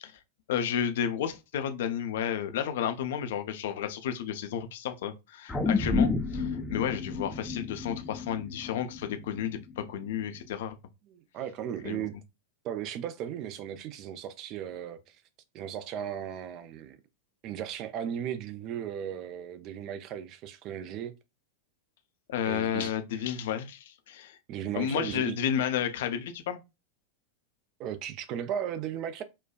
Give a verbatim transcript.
Euh, j'ai eu des grosses périodes d'anime, ouais. euh, Là, j'en regarde un peu moins, mais j'en j'en regarde surtout les trucs de saison qui sortent euh, actuellement. Mais ouais, j'ai dû voir facile deux cents ou trois cents animes différents, que ce soit des connus, des peu pas connus, et cetera quoi. Ouais, quand même. Il y en a eu Et beaucoup. attends, mais je sais pas si t'as vu, mais sur Netflix, ils ont sorti, euh, ils ont sorti un- une version animée du jeu euh, Devil May Cry. Je sais pas si tu connais le jeu. Euh, ils- Euh, Devin, ouais. Devil May Cry, Moi, ils, j'ai ils- Devin Man euh, Crybaby, tu parles? euh, tu, tu connais pas euh, Devil May Cry?